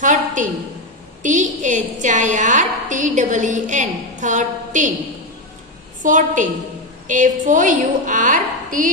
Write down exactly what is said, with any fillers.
thirteen. T H I R T E E N. thirteen. fourteen. F O U R T